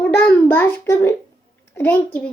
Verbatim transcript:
Buradan başka bir renk gibi